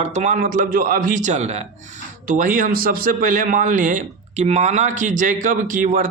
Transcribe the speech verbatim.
वर्तमान मतलब जो अभी चल रहा है। तो वही हम सबसे पहले मान लें कि माना कि जैकब की वर्तमान